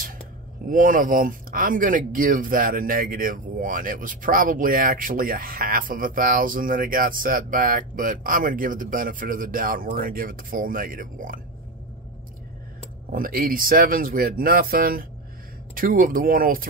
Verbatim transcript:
one of them, I'm going to give that a negative one. It was probably actually a half of a thousand that it got set back, but I'm going to give it the benefit of the doubt, and we're going to give it the full negative one. On the eighty-sevens, we had nothing. Two of the one oh three